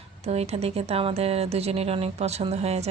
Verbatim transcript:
তো এটা দেখে তো আমাদের দুজনের অনেক পছন্দ হয়ে যায়।